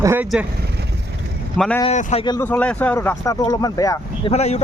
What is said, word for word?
এই যে মানে চাইকেলটো চলাই আছোঁ আৰু ৰাস্তাটো অলপমান বেয়া, এইফালে